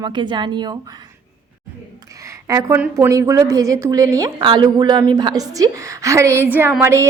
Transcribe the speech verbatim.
আমাকে জানিও। এখন পনিরগুলো ভেজে তুলে নিয়ে আলুগুলো আমি ভাজছি। আর এই যে আমার এই